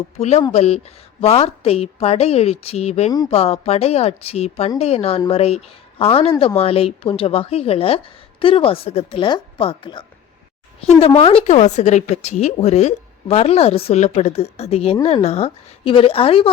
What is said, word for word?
புலம்பல், வார்த்தை, படையெழுச்சி, வெண்பா, படையாட்சி, பண்டைய நான்மறை, ஆனந்த மாலை போன்ற வகைகளை திருவாசகத்துல பார்க்கலாம். இந்த மாணிக்க வாசகரை பற்றி ஒரு வரலாறு சொல்லப்படுது. அது என்னன்னா, இவர் அறிவா